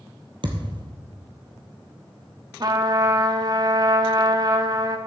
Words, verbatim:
(no speech)